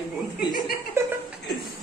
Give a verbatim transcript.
Muntis.